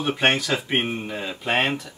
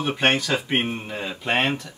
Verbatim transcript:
The planks have been uh, planned